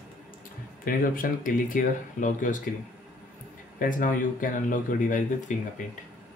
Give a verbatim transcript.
Finish option, click here, lock your screen. Friends, now you can unlock your device with fingerprint.